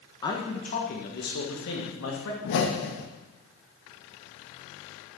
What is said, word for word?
I've been talking of this sort of thing with my friends.